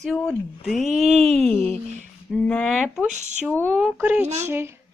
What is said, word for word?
Сюди. Не пущу, кричи.